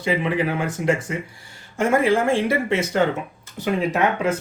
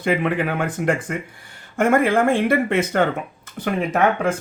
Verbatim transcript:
ஸ்டேட்மெண்ட்டுக்கு என்ன மாதிரி சிண்டாக்ஸு அது மாதிரி எல்லாமே இன்டென்ட் பேஸ்டாக இருக்கும். ஸோ நீங்கள் டேப் ப்ரெஸ்